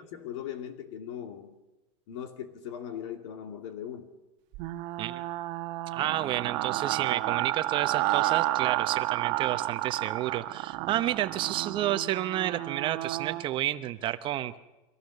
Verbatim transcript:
pues obviamente que no, no es que se van a virar y te van a morder de uno. Ah. Ah, bueno, entonces si me comunicas todas esas cosas, claro, ciertamente bastante seguro. Ah, mira, entonces eso va a ser una de las primeras atracciones que voy a intentar con,